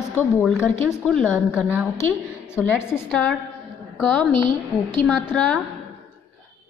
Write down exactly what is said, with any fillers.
उसको बोल करके उसको लर्न करना है। Okay, so let's start. क में ओ की मात्रा,